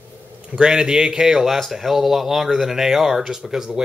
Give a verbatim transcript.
Granted, the A K will last a hell of a lot longer than an A R just because of the way